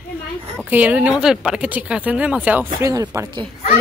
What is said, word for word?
Ok, ya nos venimos del parque, chicas. Tiene demasiado frío en el parque.